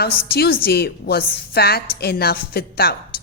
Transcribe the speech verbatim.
Last Tuesday was fat enough without.